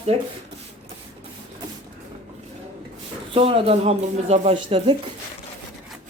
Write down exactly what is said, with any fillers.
Sonradan hamurumuza başladık.